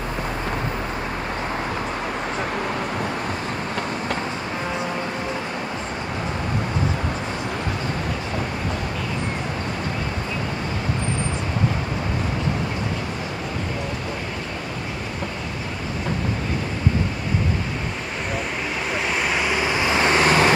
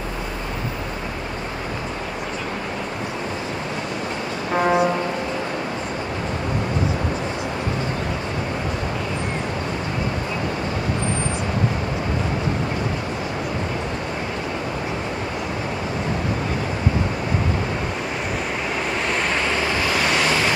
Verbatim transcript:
(no speech)